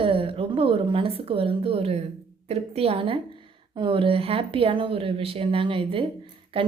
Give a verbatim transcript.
ரொம்ப ஒரு மனசுக்கு வந்து ஒரு திருப்தியான ஒரு ஹாப்பியான ஒரு விஷயந்தாங்க இது.